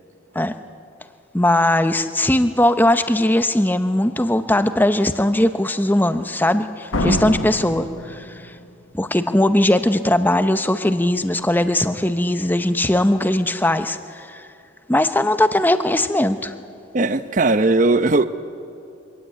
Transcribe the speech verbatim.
É. Mas, sim, eu acho que diria assim, é muito voltado para a gestão de recursos humanos, sabe? Gestão de pessoa. Porque com o objeto de trabalho eu sou feliz, meus colegas são felizes, a gente ama o que a gente faz. Mas tá, não tá tendo reconhecimento. É, cara, eu, eu,